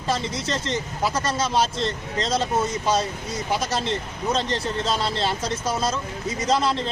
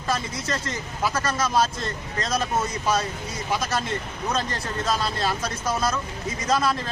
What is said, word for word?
చట్టాన్ని తీసేసి పథకంగా మార్చి పేదలకు ఈ ఈ పథకాన్ని దూరం చేసే విధానాన్ని అనుసరిస్తూ ఉన్నారు. ఈ విధానాన్ని